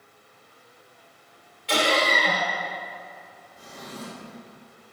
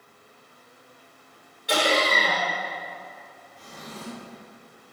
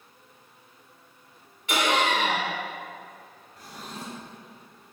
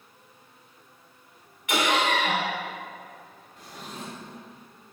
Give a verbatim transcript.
(no speech)